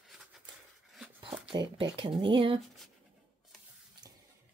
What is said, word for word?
Pop that back in there.